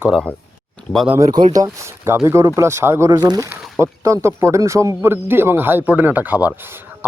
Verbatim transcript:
করা হয়। বাদামের খোলটা গাভী গরু প্লাস ষাঁড় গরুর জন্য অত্যন্ত প্রোটিন সমৃদ্ধি এবং হাই প্রোটিন একটা খাবার।